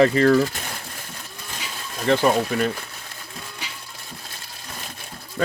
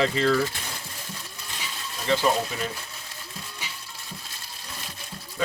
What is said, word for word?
back here. I guess I'll open it.